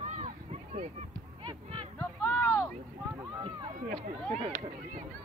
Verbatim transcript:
No ball!